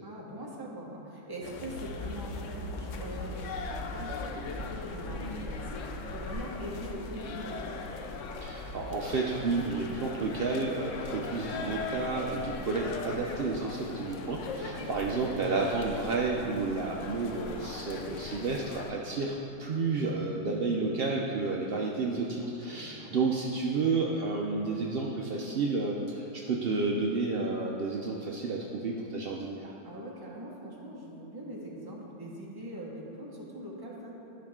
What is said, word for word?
Ah, bon à savoir. Est-ce que c'est vraiment vrai qu'on Alors, en fait, oui, les plantes locales euh, produisent du nectar et du pollen adaptés aux insectes du coin. Par exemple, la lavande vraie ou la mauve sy- sylvestre attire plus euh, d'abeilles locales que euh, les variétés exotiques. Donc, si tu veux euh, des exemples faciles, euh, je peux te donner euh, des exemples faciles à trouver pour ta jardinière. Ah ouais, carrément, franchement, je veux bien des exemples ou des idées euh, de plantes, surtout locales,